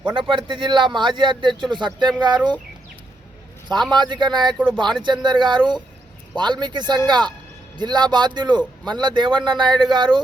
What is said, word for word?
వనపర్తి జిల్లా మాజీ అధ్యక్షులు సత్యం గారు, సామాజిక నాయకుడు భానుచందర్ గారు, వాల్మీకి సంఘ జిల్లా బాధ్యులు మండల దేవన్న నాయుడు గారు,